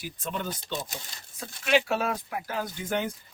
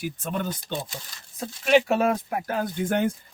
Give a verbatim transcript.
ची जबरदस्त ऑफर. सगळे कलर्स, पॅटर्न्स, डिझाईन्स